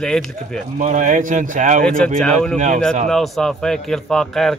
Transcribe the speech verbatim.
العيد الكبير. المرايات نتعاونوا بيناتنا وصافي. كاين الفقير